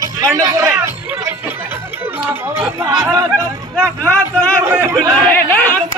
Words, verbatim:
Kurre.